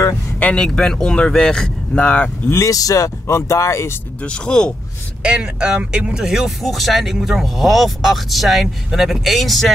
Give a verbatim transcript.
En ik ben onderweg naar Lisse, want daar is de school. En um, ik moet er heel vroeg zijn, ik moet er om half acht zijn. Dan heb ik één cent.